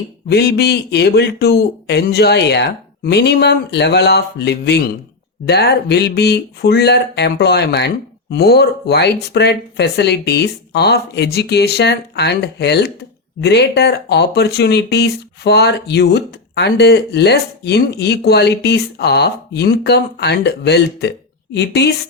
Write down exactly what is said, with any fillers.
will be able to enjoy a minimum level of living. There will be fuller employment, more widespread facilities of education and health, greater opportunities for youth, and less inequalities of income and wealth. It is